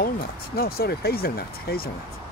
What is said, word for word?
Walnut. No, sorry, hazelnut. Hazelnut.